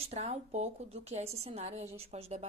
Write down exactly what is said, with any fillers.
mostrar um pouco do que é esse cenário e a gente pode debater